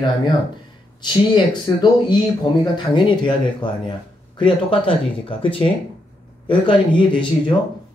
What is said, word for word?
라면 지엑스도 이 범위가 당연히 돼야 될 거 아니야. 그래야 똑같아지니까. 그치? 여기까지는 이해되시죠?